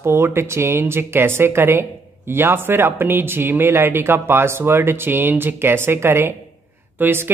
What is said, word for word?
Passport change कैसे करें या फिर अपनी जीमेल आईडी का पासवर्ड चेंज कैसे करें। तो इसके